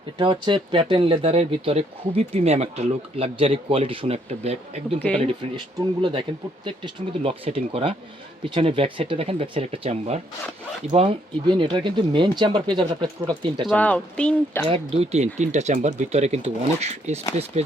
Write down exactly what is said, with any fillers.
এটা হচ্ছে প্যাটার্ন লেদারের ভিতরে খুবই প্রিমিয়াম একটা লুক, লাক্সারি কোয়ালিটি শুনে একটা ব্যাগ, একদম টোটালি ডিফারেন্ট। স্টোনগুলো দেখেন, প্রত্যেকটা স্টোন কিন্তু লক সেটিং করা। পিছনে ব্যাক সাইডটা দেখেন, ব্যাক সাইড একটা চেম্বার, এবং ইভেন এটার কিন্তু মেইন চেম্বার পেয়ে যাবেন আপনার টোটাল তিনটা চেম্বার, তিনটা এক দুই তিন তিনটা চেম্বার। ভিতরে কিন্তু অনেক স্পেস পেয়ে